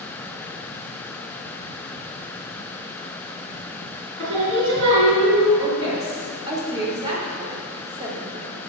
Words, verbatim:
Oh, yes, I see exactly what you said.